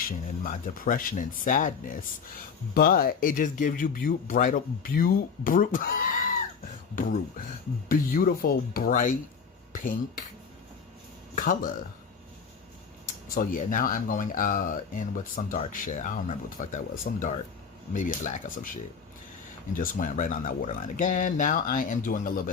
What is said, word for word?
and my depression and sadness, but it just gives you be- bright, be- brute, brute, beautiful, bright pink color. So yeah, now I'm going uh in with some dark shit. I don't remember what the fuck that was. Some dark, maybe a black or some shit. And just went right on that waterline again. Now I am doing a little bit